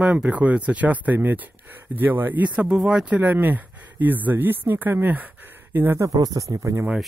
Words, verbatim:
Нам приходится часто иметь дело и с обывателями, и с завистниками, иногда просто с непонимающими.